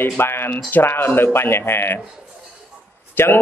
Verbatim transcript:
bàn trao nơi bà nhà hà chẳng